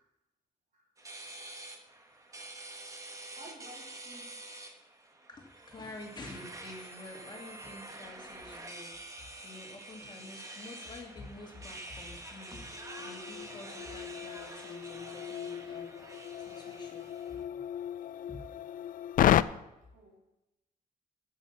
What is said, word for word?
Clarity is a word. Why do you think clarity is a you know, oftentimes most why do you think most people are confused and difficult to find clarity in some situation?